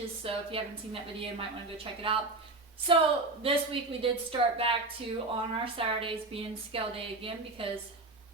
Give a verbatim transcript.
So if you haven't seen that video, you might want to go check it out. So this week we did start back to on our Saturdays being scale day again because